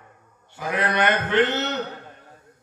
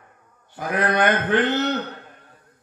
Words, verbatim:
अरे महफिल